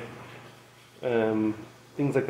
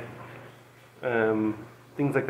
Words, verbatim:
um, things like that.